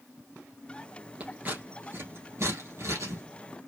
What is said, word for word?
(no speech)